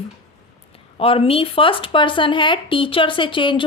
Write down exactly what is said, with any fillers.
और मी first person है, teacher से चेंज